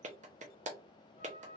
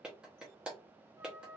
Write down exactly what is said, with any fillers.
(no speech)